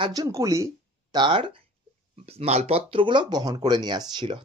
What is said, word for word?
একজন কুলি তার মালপত্রগুলো বহন করে নিয়ে আসছিল।